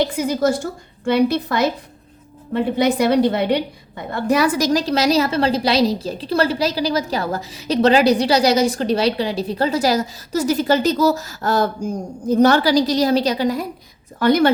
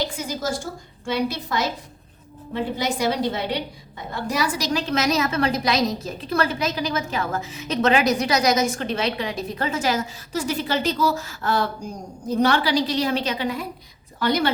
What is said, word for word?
x is equal to twenty five multiply seven divided five. अब ध्यान से देखना कि मैंने यहाँ पे मल्टीप्लाई नहीं किया, क्योंकि मल्टीप्लाई करने के बाद क्या होगा, एक बड़ा डिजिट आ जाएगा जिसको डिवाइड करना डिफिकल्ट हो जाएगा। तो इस डिफिकल्टी को इग्नोर करने के लिए हमें क्या करना है, ओनली